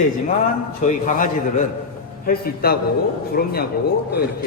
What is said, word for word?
되지만 저희 강아지들은 할 수 있다고 부럽냐고 또 이렇게